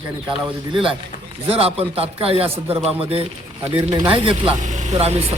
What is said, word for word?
ठिकाणी कालावधी दिलेला आहे. जर आपण तात्काळ या संदर्भामध्ये निर्णय नाही घेतला तर आम्ही